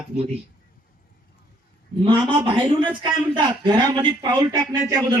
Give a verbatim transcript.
मामा बाहेरूनच काय म्हणतात, घरामध्ये पाऊल टाकण्याच्या अगोदर